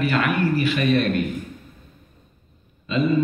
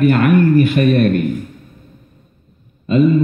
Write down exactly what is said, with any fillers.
بعين خيالي.